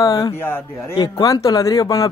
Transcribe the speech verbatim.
¿Y cuántos ladrillos van a